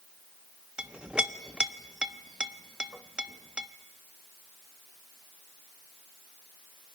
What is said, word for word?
(no speech)